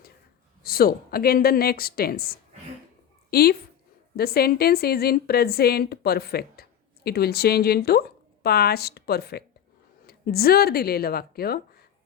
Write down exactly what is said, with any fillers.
So again the next tense. If the sentence is in present perfect, it will change into past perfect. जर दिलेलं वाक्य